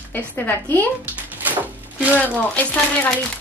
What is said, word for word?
este de aquí. Luego, esta regalito